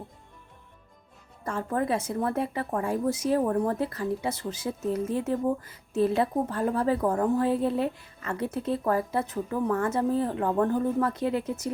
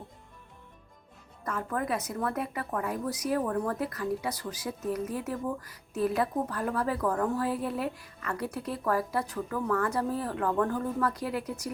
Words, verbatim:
তারপর গ্যাসের মধ্যে একটা কড়াই বসিয়ে ওর মধ্যে খানিকটা সর্ষের তেল দিয়ে দেব। তেলটা খুব ভালোভাবে গরম হয়ে গেলে আগে থেকে কয়েকটা ছোট মাছ আমি লবণ হলুদ মাখিয়ে রেখেছিলাম